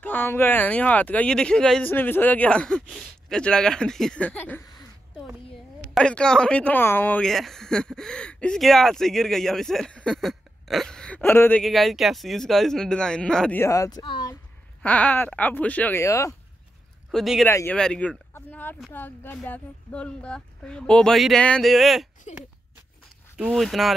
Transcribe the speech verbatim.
काम का है नहीं हाथ का। ये देखिएगा इसने भी सोचा क्या कचरा कर दिया। इसका काम ही तमाम हो गया। इसके हाथ से गिर गई अभी सर। और वो देखिए गाइस कैसी इसका इसने डिजाइन बना दिया हाथ से। हार आप खुश हो गए हो, खुद ही गिराई है। Very good. अपना हाथ उठा कर जाके डोलूंगा। ओ भाई रहने दे तू इतना